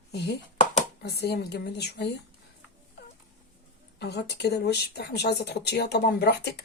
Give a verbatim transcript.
اهي، بس هي متجمده شويه. اغطي كده الوش بتاعها، مش عايزه تحطيها طبعا براحتك،